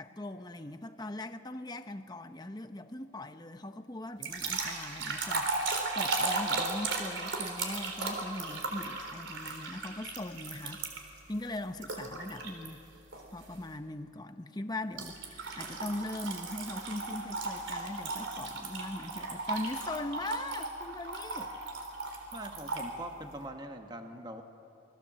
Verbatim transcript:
กลงอะไรอย่างเงี้ยเพราะตอนแรกก็ต้องแยกกันก่อนอย่าเลือกอย่าเพิ่งปล่อยเลยเขาก็พูดว่าเดี๋ยวมันอันตรายมันจะตกแล้วเดี๋ยวมันเจอเจอเขาจะมีผิดอะไรประมาณนี้นะเขาก็ทรงนะคะพิงก็เลยลองศึกษาระดับหนึ่งพอประมาณหนึ่งก่อนคิดว่าเดี๋ยวอาจจะต้องเริ่มให้เขาคุ้นคุ้นเคยกันแล้วเดี๋ยวค่อยปล่อยว่ามันจะแต่ตอนนี้โซนมากคุณโทนี่ว่าของผมก็เป็นประมาณนี้เหมือนกันแบบ